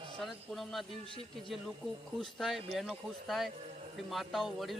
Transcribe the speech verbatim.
શરદ પૂનમના દિવસે કે જે લોકો ખુશ થાય, બહેનો ખુશ થાય, માતાઓ વડીલો